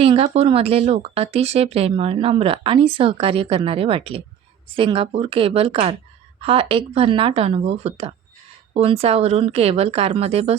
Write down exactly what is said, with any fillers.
सिंगापूरमधले लोक अतिशय प्रेमळ, नम्र आणि सहकार्य करणारे वाटले. सिंगापूर केबल कार हा एक भन्नाट अनुभव होता. उंचावरून केबल कारमध्ये बसून